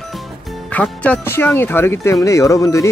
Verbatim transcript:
각자 취향이 다르기 때문에 여러분들이